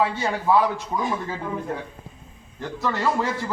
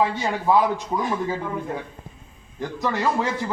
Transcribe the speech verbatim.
வாங்கி எனக்கு வாழ வச்சு கொடுன்னு வந்து கேட்டு எத்தனையோ முயற்சி